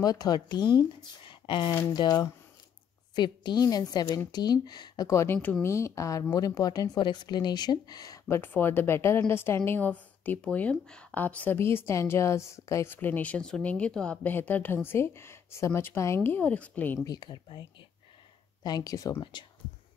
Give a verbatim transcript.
Number thirteen and uh, fifteen and seventeen according to me are more important for explanation, but for the better understanding of the poem आप सभी stanzas का explanation सुनेंगे तो आप बेहतर ढंग से समझ पाएंगे और explain भी कर पाएंगे. Thank you so much.